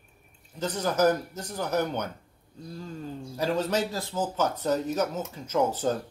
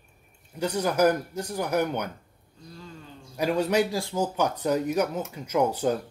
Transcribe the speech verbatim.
This is a home. This is a home one, mm. and it was made in a small pot, so you got more control. So